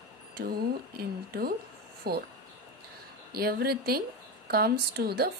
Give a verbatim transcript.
two into four. Everything comes to the